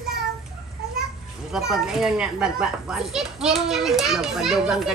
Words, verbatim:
Kapag ngayon nga, magpa, magpadugang ka